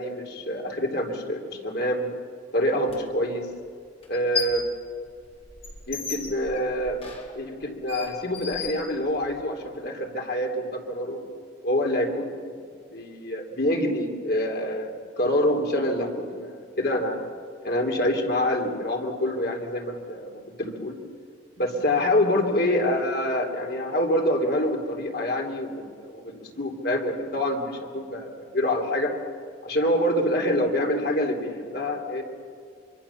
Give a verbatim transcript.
مش اخرتها مش مش تمام، طريقها مش كويس. آه، يمكن آه، يمكن هسيبه في الاخر يعمل اللي هو عايزه، عشان في الاخر ده حياته وده قراره، وهو اللي هيكون بي- بيجني آه، قراره، مش انا اللي هكون كده. انا انا مش عايش معاه العمر كله يعني، زي ما انت كنت بتقول. بس هحاول برضو ايه، آه، يعني هحاول برضو اجيبها له بالطريقه يعني وبالاسلوب، فاهم؟ لكن طبعا مش هكون بجبره على حاجه، عشان هو برضو في الاخر لو بيعمل حاجه اللي بيحبها ايه